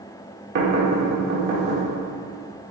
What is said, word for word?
(no speech)